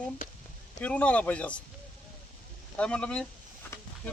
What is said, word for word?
फिरून आला पाहिजे असं काय म्हटलं मी